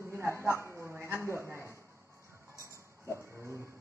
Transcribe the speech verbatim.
như là đậu rồi ăn được này. Đậu